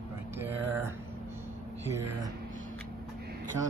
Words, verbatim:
right there, here.